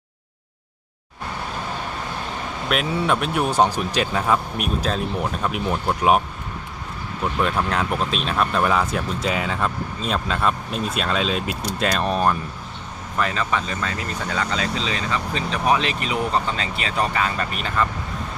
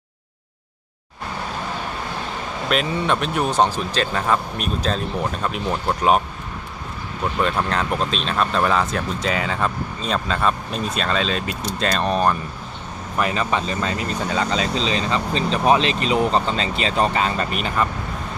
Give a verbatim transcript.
เบนซ์ ดับเบิลยู สองศูนย์เจ็ดนะครับมีกุญแจรีโมทนะครับรีโมทกดล็อกกดเปิดทำงานปกตินะครับแต่เวลาเสียบกุญแจนะครับเงียบนะครับไม่มีเสียงอะไรเลยบิดกุญแจออนไฟหน้าปัดเรือนไม้ไม่มีสัญลักษณ์อะไรขึ้นเลยนะครับขึ้นเฉพาะเลขกิโลกับตำแหน่งเกียร์จอกลางแบบนี้นะครับ